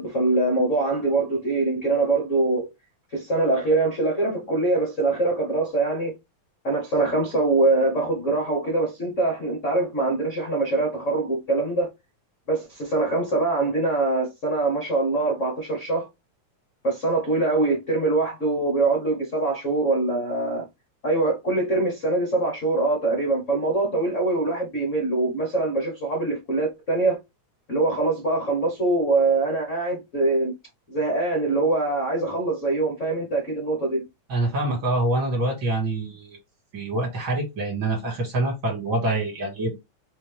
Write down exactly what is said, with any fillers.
فالموضوع عندي برضو تقيل. يمكن انا برضو في السنه الاخيره، مش الاخيره في الكليه بس الاخيره كدراسه يعني. انا في سنه خمسه وباخد جراحه وكده. بس انت احنا انت عارف ما عندناش احنا مشاريع تخرج والكلام ده. بس سنه خمسه بقى عندنا السنه ما شاء الله اربعتاشر شهر. فالسنه طويله قوي. الترم لوحده بيقعد له يجي سبع شهور ولا ايوه كل ترم السنه دي سبع شهور اه تقريبا. فالموضوع طويل قوي والواحد بيمل. ومثلا بشوف صحابي اللي في كليات تانية اللي هو خلاص بقى خلصوا وانا قاعد آه، زهقان اللي هو عايز اخلص زيهم. فاهم انت اكيد النقطه دي. انا فاهمك. اه هو انا دلوقتي يعني في وقت حرج، لان انا في اخر سنه، فالوضع يعني ايه،